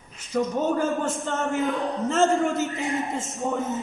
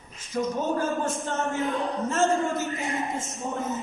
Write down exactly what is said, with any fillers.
що Бога поставив над родителите свои